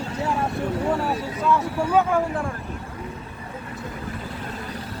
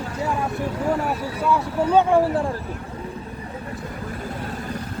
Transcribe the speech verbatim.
चार असो दोन असो सहा असो पण मोकळा होऊन जाणार आहे.